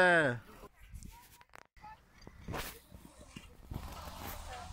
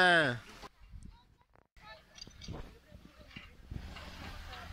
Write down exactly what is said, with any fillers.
है।